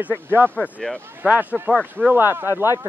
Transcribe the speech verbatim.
Isaac Duffus, yep. Bachelor Park's Real Apps. I'd like to